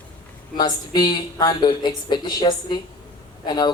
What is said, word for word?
must be handled expeditiously, and I will